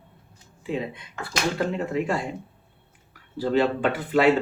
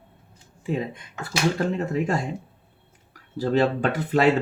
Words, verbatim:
ठीक है। इसको हल करने का तरीका है, जो भी आप बटरफ्लाई